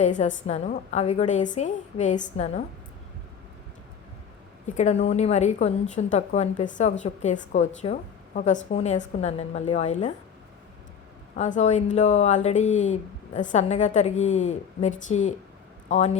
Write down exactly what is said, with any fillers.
వేసేస్తున్నాను. అవి కూడా వేసి వేస్తున్నాను. ఇక్కడ నూనె మరి కొంచెం తక్కువ అనిపిస్తే ఒక చుక్క వేసుకోవచ్చు. ఒక స్పూన్ వేసుకున్నాను నేను మళ్ళీ ఆయిల్. సో ఇందులో ఆల్రెడీ సన్నగా తరిగి మిర్చి, ఆనియన్